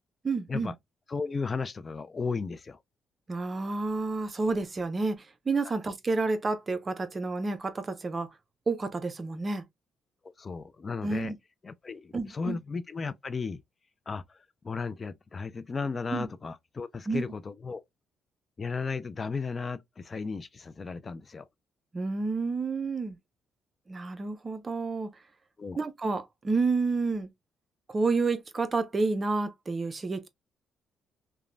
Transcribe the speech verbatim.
うんうん。やっぱ、そういう話とかが多いんですよ。ああ、そうですよね。皆さんはい。助けられたっていう形のね、方たちが多かったですもんね。そう。なので、うん。やっぱりうんそういうのうん。見てもやっぱり、あ、ボランティアって大切なんだうん。なとか、人を助けるうん。ことをやらないとダメだなって再認識させられたんですよ。うーん、なるほど。そう。なんか、うーん、こういう生き方っていいなっていう刺激